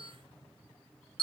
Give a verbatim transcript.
(no speech)